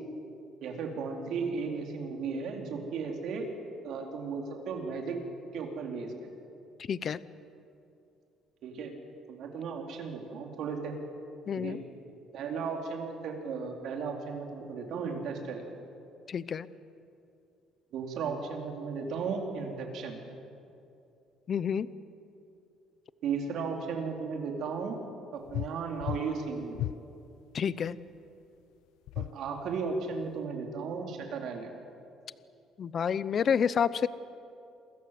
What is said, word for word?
या फिर कौन सी एक ऐसी मूवी है जो कि ऐसे अ, तुम बोल सकते हो मैजिक के ऊपर बेस्ड है। ठीक है। ठीक है, तो मैं तुम्हें ऑप्शन देता हूँ थोड़े से। ठीक है, हम्म। पहला ऑप्शन में ते- अ, पहला ऑप्शन में तुमको देता हूँ इंटरस्टेलर। ठीक है। दूसरा ऑप्शन में तुम्हें देता हूँ इंसेप्शन। हम्म। तीसरा ऑप्शन में तुम्हें देता हूँ अपना नाउ यू सी मी। ठीक है। और आखिरी ऑप्शन में तुम्हें देता हूँ शटर आइलैंड। भाई मेरे हिसाब से